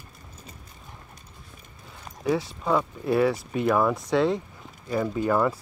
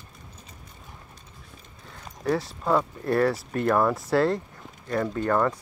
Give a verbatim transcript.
This pup is Beyonce, and Beyonce